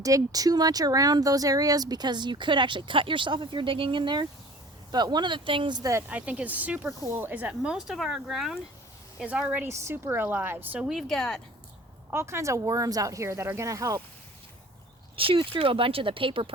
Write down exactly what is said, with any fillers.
dig too much around those areas because you could actually cut yourself if you're digging in there. But one of the things that I think is super cool is that most of our ground is already super alive. So we've got all kinds of worms out here that are going to help chew through a bunch of the paper